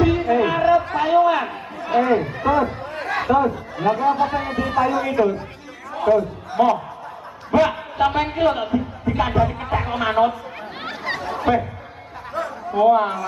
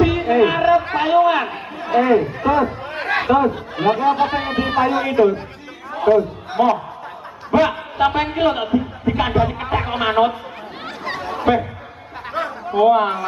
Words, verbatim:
Arep payungan. Eh, terus, terus. Lah kenapa pengen di payung itu? Terus, mau. Mbak, sampean iki lho tak dikandani kethek kok manut. Beh. Wah.